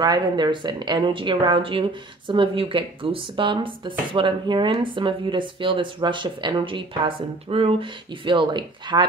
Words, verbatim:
right? And there's an energy around you. Some of you get goosebumps. This is what I'm hearing. Some of you just feel this rush of energy passing through. You feel like happy.